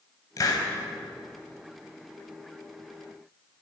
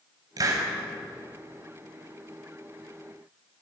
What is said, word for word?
(no speech)